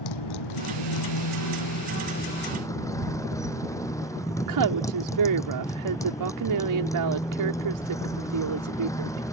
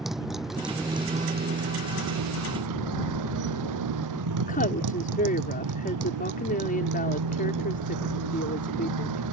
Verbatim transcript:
Cut, which is very rough, has the bacchanalian ballad characteristic of the Elizabethan period.